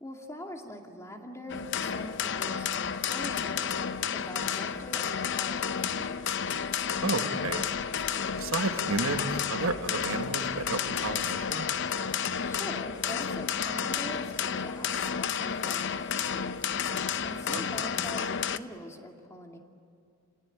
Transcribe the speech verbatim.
Well, flowers like lavender and Oh, okay. Besides humans, are there other animals that don't pollinate? Some butterflies and beetles are pollinating.